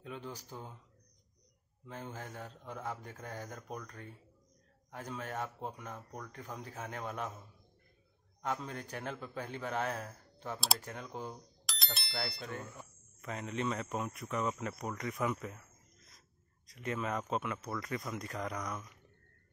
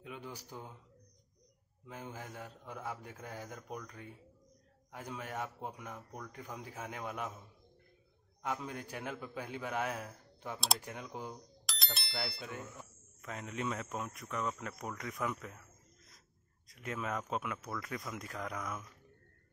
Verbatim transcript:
Hello दोस्तों, मैं हूं हैदर और आप देख रहे हैं हैदर पोल्ट्री। आज मैं आपको अपना पोल्ट्री फार्म दिखाने वाला हूं। आप मेरे चैनल पर पहली बार आए हैं तो आप मेरे चैनल को सब्सक्राइब करें। फाइनली मैं पहुंच चुका हूं अपने पोल्ट्री फार्म पे। चलिए मैं आपको अपना पोल्ट्री फार्म दिखा रहा हूं।